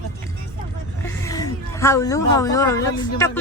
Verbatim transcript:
हवलू हवलू हवलू